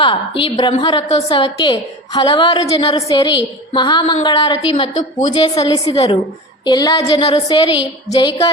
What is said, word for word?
ಈ ಬ್ರಹ್ಮ ರಥೋತ್ಸವಕ್ಕೆ ಹಲವಾರು ಜನರು ಸೇರಿ ಮಹಾಮಂಗಳಾರತಿ ಮತ್ತು ಪೂಜೆ ಸಲ್ಲಿಸಿದರು. ಎಲ್ಲ ಜನರು ಸೇರಿ ಜೈಕಾರ